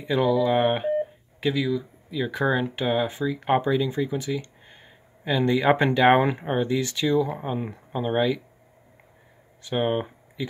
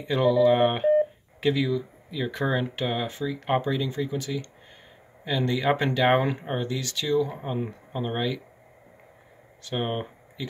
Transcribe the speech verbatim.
it'll uh, give you your current uh, free operating frequency, and the up and down are these two on on the right. So you can